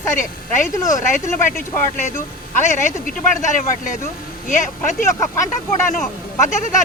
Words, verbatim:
సరే రైతులు రైతులను పట్టించుకోవట్లేదు, అలాగే రైతు గిట్టుబాటు ధర ఇవ్వట్లేదు. ఏ ప్రతి ఒక్క పంటకు కూడాను భద్రత